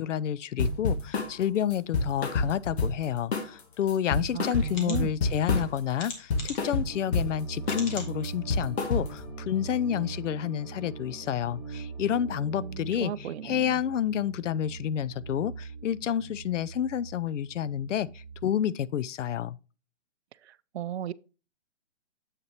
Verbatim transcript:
교란을 줄이고 질병에도 더 강하다고 해요. 또 아, 양식장 그래? 규모를 제한하거나 특정 지역에만 집중적으로 심지 않고 분산 양식을 하는 사례도 있어요. 이런 방법들이 좋아 보이네. 해양 환경 부담을 줄이면서도 일정 수준의 생산성을 유지하는 데 도움이 되고 있어요. 어,